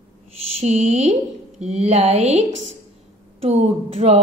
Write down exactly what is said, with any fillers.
She likes to draw